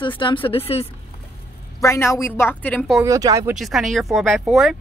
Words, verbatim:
system. So this is, right now we locked it in four-wheel drive, which is kind of your four by four.